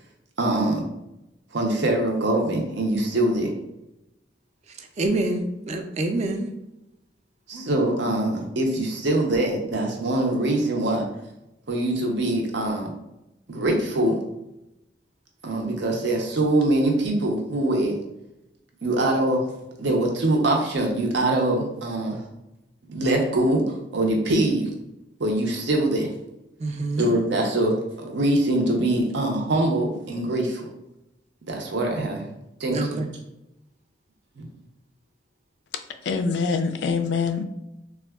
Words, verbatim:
um, from the federal government, and you still there. Amen. Amen. So um, if you still there, that's one reason why for you to be um, grateful, um, because there are so many people who were you out of. There were two options: you either um, let go or they pay you, but you still there. Mm-hmm. So that's a reason to be uh, humble and grateful. That's what I have. Thank okay. you. Amen. Amen.